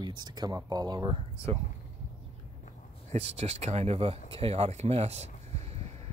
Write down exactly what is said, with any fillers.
weeds to come up all over, so it's just kind of a chaotic mess.